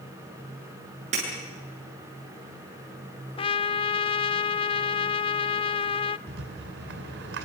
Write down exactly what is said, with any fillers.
(no speech)